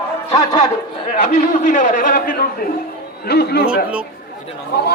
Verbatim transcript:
ছাড় ছাড়, আপনি লুজ দিন, এবার এবার আপনি লুজ দিন, লুজ লুজ।